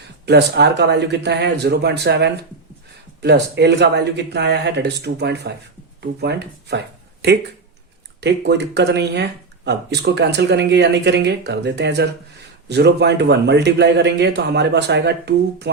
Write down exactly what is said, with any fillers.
Plus are का value कितना है zero point seven, plus L का वैल्यू कितना आया है that is two point five, two point five. ठीक ठीक कोई दिक्कत नहीं है। अब इसको कैंसिल करेंगे या नहीं करेंगे, कर देते हैं sir. Zero point one multiply करेंगे तो हमारे पास आएगा टू